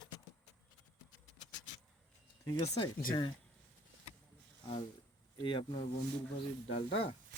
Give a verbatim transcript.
ঠিক আছে? আর এই আপনার বন্ধুর বাড়ির ডালটা